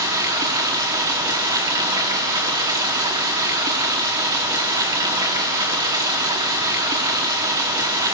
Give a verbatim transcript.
(no speech)